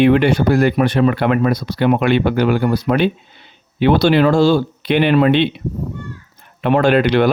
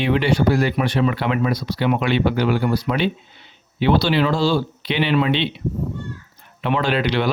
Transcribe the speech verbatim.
ಈ ವಿಡಿಯೋ ಇಷ್ಟ please like ಮಾಡಿ, ಶೇರ್ ಮಾಡಿ, ಕಾಮೆಂಟ್ ಮಾಡಿ, ಸಬ್ಸ್ಕ್ರೈಬ್ ಮಾಡಿ, ಪಕ್ಕದ ಬೆಲ್ ಐಕಾನ್ ಪ್ರೆಸ್ ಮಾಡಿ. ಇವತ್ತು ನೀವು ನೋಡೋದು ಕೆ ನೈನ್ ಮಂಡಿ ಟೊಮೊಟೊ ರೇಟ್ಗಳಿವೆಲ್ಲ